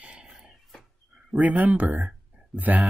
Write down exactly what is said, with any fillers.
Remember that